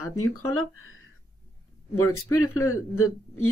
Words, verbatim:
New color works beautifully. The